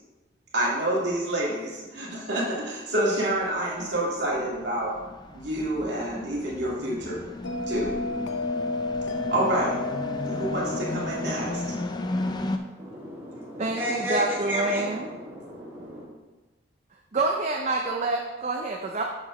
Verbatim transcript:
I know these ladies. So Sharon, I am so excited about you and even your future too. All right, who wants to come in next? Thank you, Doctor Wayne. Go ahead, Nicolette. Go ahead, because I'm